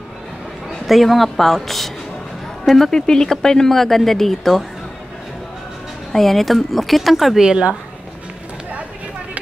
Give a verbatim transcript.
Ito yung mga pouch. May mapipili ka pa rin ng mga ganda dito. Ayan, ito, cute ang Carvela.